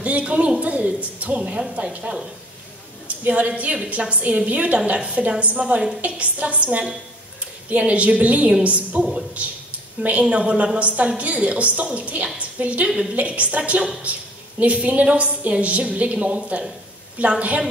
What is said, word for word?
Vi kom inte hit tomhänta ikväll. Vi har ett julklappserbjudande för den som har varit extra snäll. Det är en jubileumsbok med innehåll av nostalgi och stolthet. Vill du bli extra klok? Ni finner oss i en julig monter bland hem